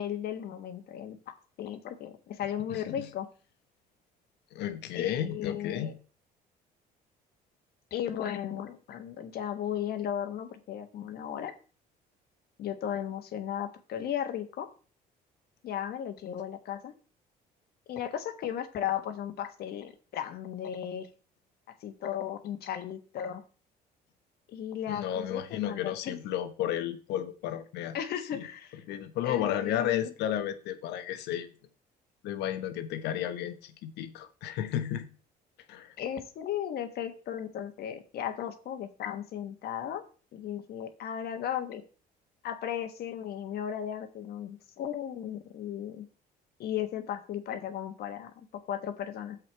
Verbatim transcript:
el del momento, el pastel, porque me salió muy rico. Ok, y, ok. Y bueno, cuando ya voy al horno, porque era como una hora, yo toda emocionada porque olía rico, ya me lo llevo a la casa. Y la cosa es que yo me esperaba pues un pastel grande, así todo hinchadito. Y la No, me cosa es que imagino que cuando... no se infló por el polvo para hornear, sí, porque el polvo para hornear es claramente para que se infle. Me imagino que te quedaría bien chiquitico. Es en efecto, entonces ya todos como que estaban sentados y yo dije, ahora como que aprecien mi, mi obra de arte, ¿no? Y, y ese pastel parecía como para, para cuatro personas.